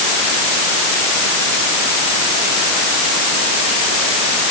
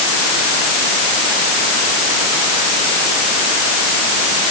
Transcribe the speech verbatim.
(no speech)